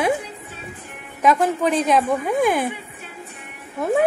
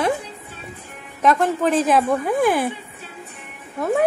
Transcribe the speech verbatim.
তখন পড়ে যাব। হ্যাঁ।